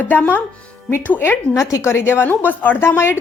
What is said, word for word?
અડધામાં મીઠું એડ નથી કરી દેવાનું, બસ અડધામાં એડ